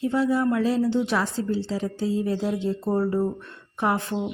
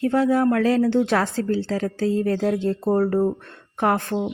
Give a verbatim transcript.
ಇವಾಗ ಮಳೆ ಅನ್ನೋದು ಜಾಸ್ತಿ ಬೀಳ್ತಾ ಇರುತ್ತೆ. ಈ ವೆದರ್ಗೆ ಕೋಲ್ಡು ಕಾಫು